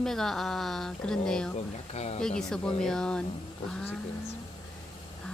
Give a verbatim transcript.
매가 아 그렇네요. 여기서 보면 아, 보실 수 있을 것 같습니다.